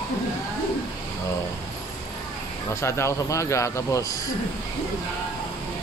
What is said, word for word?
Oh. Nasad na ako sa maga, tapos